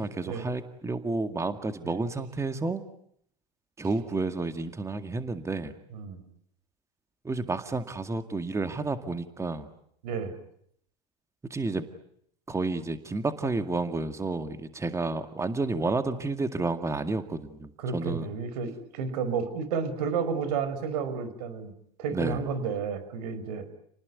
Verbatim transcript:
계속 하려고 마음까지 먹은 상태에서 겨우 구해서 이제 인턴을 하긴 했는데 음. 이제 막상 가서 또 일을 하다 보니까 네. 솔직히 이제 거의 이제 긴박하게 구한 거여서 이게 제가 완전히 원하던 필드에 들어간 건 아니었거든요. 저는 그러니까 뭐 일단 들어가고 보자 하는 생각으로 일단은 테이크를 네. 한 건데 그게 이제